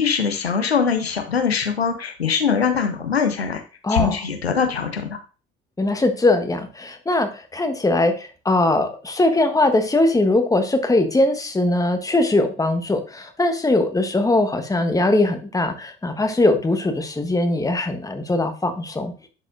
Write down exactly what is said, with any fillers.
意识的享受那一小段的时光，也是能让大脑慢下来，情哦。绪也得到调整的。原来是这样，那看起来，呃，碎片化的休息如果是可以坚持呢，确实有帮助。但是有的时候好像压力很大，哪怕是有独处的时间，也很难做到放松。